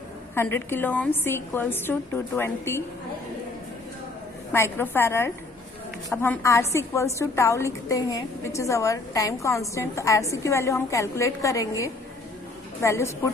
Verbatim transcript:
one hundred kilo ohm, C equals to two hundred twenty microfarad. अब हम R C equals to tau लिखते हैं which is our time constant. तो R C की value हम calculate करेंगे, values put